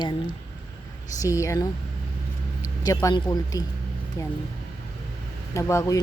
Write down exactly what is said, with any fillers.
Yan. Si ano, Japan Kulti. Yan. Nabago yun.